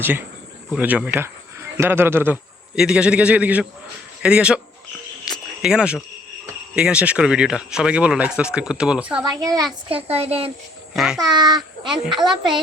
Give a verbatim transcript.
যে পুরো জমিটা। দাঁড়া দাঁড়া দাঁড়া দাও, এদিকে আসো এদিকে আসো এদিকে আসো এদিকে আসো এখানে আসো। এখানে শেষ করো ভিডিওটা। সবাইকে বলো লাইক সাবস্ক্রাইব করতে বলো। সবাইকে সাবস্ক্রাইব করে দেন। টাটা এন্ড আল্লাহ হাফেজ।